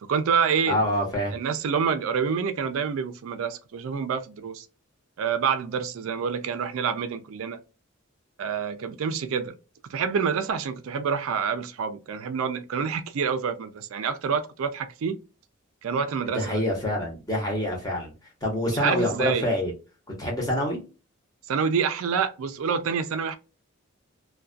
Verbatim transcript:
فكنت بقى ايه، اه فاهم. الناس اللي هم قريبين مني كانوا دايما بيبقوا في المدرسه، كنت بشوفهم بقى في الدروس. آه بعد الدرس زي ما بقول لك، يعني نروح نلعب ميدن كلنا. آه كانت بتمشي كده. كنت بحب المدرسه عشان كنت بحب اروح اقابل صحابي، كنا بنحب نقعد، كنا بنضحك كتير قوي في وقت المدرسه، يعني اكتر وقت كنت بضحك فيه كان وقت دي المدرسه ده. حقيقة فعلا، دي حقيقة فعلا. طب مش عارف وثانوي اخبارها فيها ازاي. ايه؟ كنت تحب ثانوي؟ ثانوي دي احلى، بص اولى والتانيه ثانوي